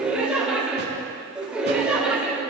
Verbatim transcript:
(no speech)